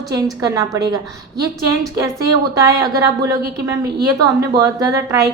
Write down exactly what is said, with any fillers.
Change करना पड़ेगा। ये चेंज कैसे होता है? अगर आप बोलोगे कि मैम ये तो हमने बहुत ज़्यादा ट्राई